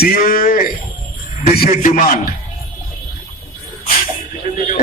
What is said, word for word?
CA দেশের demand.